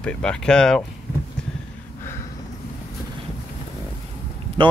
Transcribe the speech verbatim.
It back out.